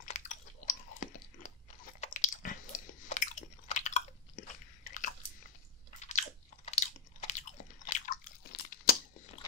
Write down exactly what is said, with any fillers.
(no speech)